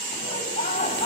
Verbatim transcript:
(no speech)